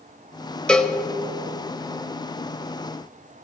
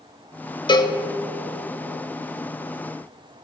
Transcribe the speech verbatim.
(no speech)